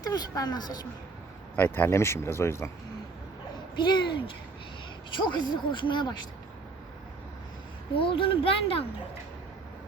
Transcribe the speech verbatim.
Terlemiş parmağı saçımı. Hayır terlemişim biraz o yüzden. Biraz önce çok hızlı koşmaya başladım. Ne olduğunu ben de anlamadım.